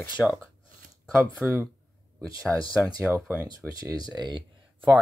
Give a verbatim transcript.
Shock, Come Through, which has seventy health points, which is a